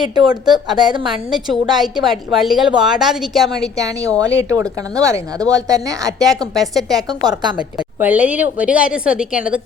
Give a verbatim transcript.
ഇട്ട് കൊടുത്ത്, അതായത് മണ്ണ് ചൂടായിട്ട് വള്ളികൾ വാടാതിരിക്കാൻ വേണ്ടിയിട്ടാണ് ഈ ഓല ഇട്ട് കൊടുക്കണം എന്ന് പറയുന്നത്. അതുപോലെ തന്നെ അറ്റാക്കും പെസ്റ്റ് അറ്റാക്കും കുറക്കാൻ പറ്റും. വെള്ളരിയിൽ ഒരു കാര്യം ശ്രദ്ധിക്കേണ്ടത്,